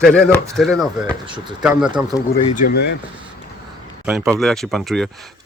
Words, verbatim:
Tereno, w terenowe szuty. Tam na tamtą górę jedziemy. Panie Pawle, jak się pan czuje